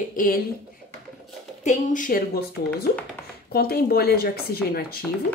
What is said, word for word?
Ele tem um cheiro gostoso, contém bolhas de oxigênio ativo,